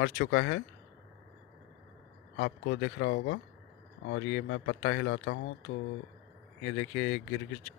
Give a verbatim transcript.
मर चुका है, आपको दिख रहा होगा। और ये मैं पत्ता हिलाता हूँ तो ये देखिए एक गिर